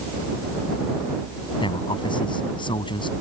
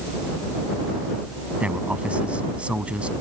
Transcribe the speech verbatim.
There were officers, soldiers,